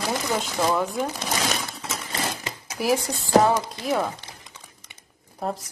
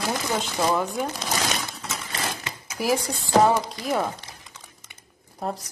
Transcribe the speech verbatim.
muito gostosa. Tem esse sal aqui, ó. Tá?